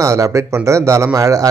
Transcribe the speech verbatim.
நான் அதில் அப்டேட் பண்ணுறேன். தாராளமாக